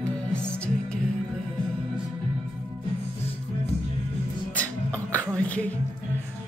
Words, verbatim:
Oh, crikey.